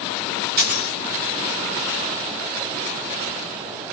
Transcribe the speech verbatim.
(no speech)